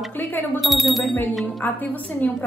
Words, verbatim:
Clica aí no botãozinho vermelhinho, ativa o sininho para